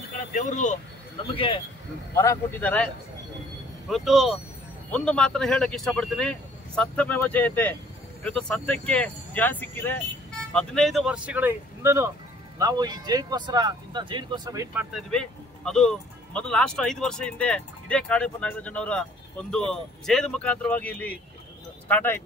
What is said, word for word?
ದೇವರು ನಮಗೆ ವರ ಕೊಟ್ಟಿದ್ದಾರೆ. ಇವತ್ತು ಒಂದು ಮಾತನ್ನ ಹೇಳಕ್ ಇಷ್ಟಪಡ್ತೀನಿ, ಸತ್ಯಮೇವ ಜಯತೆ. ಇವತ್ತು ಸತ್ಯಕ್ಕೆ ಜಯ ಸಿಕ್ಕಿದೆ. ಹದಿನೈದು ವರ್ಷಗಳ ಹಿಂದನೂ ನಾವು ಈ ಜೈಲಿಗೋಸ್ಕರ ಇಂಥ ಜೈಲಿಗೋಸ್ಕರ ವೆಯ್ಟ್ ಮಾಡ್ತಾ ಇದ್ವಿ. ಅದು ಮೊದಲು ಲಾಸ್ಟ್ ಐದು ವರ್ಷ ಹಿಂದೆ ಇದೇ ಕಾಡಪ್ಪ ನಾಗರಾಜಣ್ಣವರ ಒಂದು ಜಯದ ಮುಖಾಂತರವಾಗಿ ಇಲ್ಲಿ ಸ್ಟಾರ್ಟ್ ಆಯ್ತು.